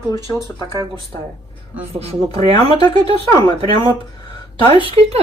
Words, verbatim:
получилась вот такая густая. Слушай, ну прямо так это самое, прямо тайский